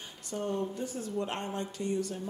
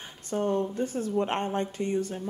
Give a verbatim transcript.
So this is what I like to use in